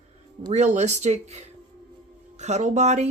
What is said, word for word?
realistic cuddle body.